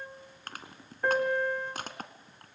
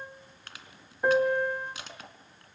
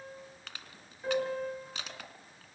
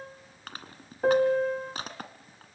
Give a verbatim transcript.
(no speech)